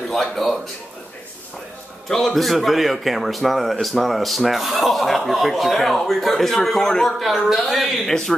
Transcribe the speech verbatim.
Like dogs. This is a video camera. It's not a. It's not a snap. Snap your picture camera. It's recorded. It's recorded.